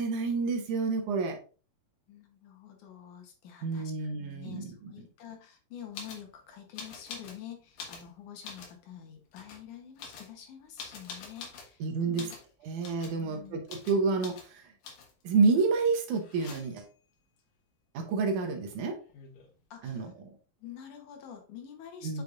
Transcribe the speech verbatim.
てないんですよね、これ。なるほど。いや、う確かにね、そういっん。たね、思いを抱えてらっしゃるね、あの、保護者の方いっぱいいられますいらっしゃいますしね。いるんですね。でもやっぱりうん。結局あの、ミニマリストっていうのに憧れがあるんですね。あ、あのなるほど。ミニマリストっうん。